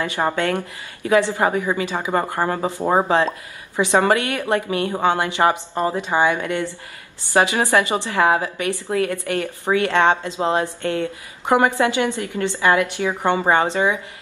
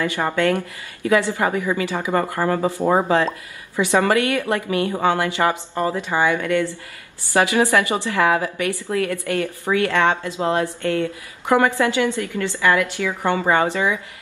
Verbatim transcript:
shopping. You guys have probably heard me talk about Karma before, but for somebody like me who online shops all the time, it is such an essential to have. Basically, it's a free app as well as a Chrome extension, so you can just add it to your Chrome browser.